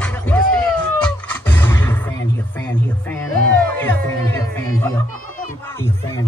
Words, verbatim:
He a fan, he a fan, he a fan. He a fan, he a fan, he a fan.